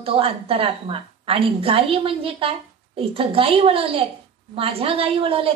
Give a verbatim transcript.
तो अंतरात्मा. आणि गायी म्हणजे काय? इथं गायी वळवल्यात, माझ्या गायी वळवल्यात